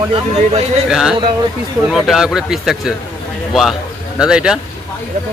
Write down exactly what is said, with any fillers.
পনেরো টাকা করে পিস থাকছে। বাহ দাদা, এটা